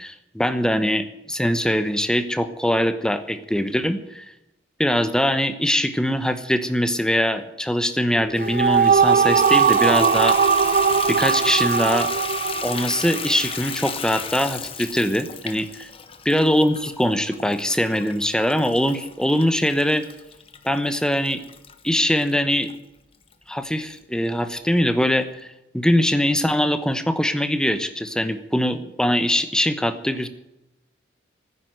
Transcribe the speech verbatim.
Ben de hani senin söylediğin şeyi çok kolaylıkla ekleyebilirim. Biraz daha hani iş yükümün hafifletilmesi veya çalıştığım yerde minimum insan sayısı değil de biraz daha birkaç kişinin daha olması iş yükümü çok rahat daha hafifletirdi. Hani biraz olumsuz konuştuk belki sevmediğimiz şeyler ama olumsuz, olumlu şeylere ben mesela hani iş yerinde hani hafif e, hafif değil de böyle gün içinde insanlarla konuşmak hoşuma gidiyor açıkçası. Hani bunu bana iş, işin kattığı